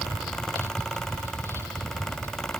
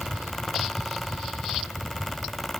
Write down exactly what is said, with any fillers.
(no speech)